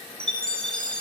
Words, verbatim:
(no speech)